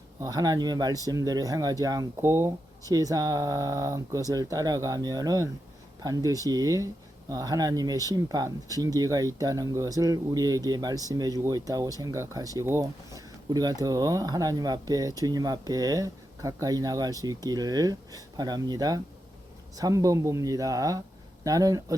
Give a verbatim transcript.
하나님의 말씀대로 행하지 않고 세상 것을 따라가면은 반드시 하나님의 심판, 징계가 있다는 것을 우리에게 말씀해 주고 있다고 생각하시고, 우리가 더 하나님 앞에, 주님 앞에 가까이 나갈 수 있기를 바랍니다. 삼 번 봅니다. 나는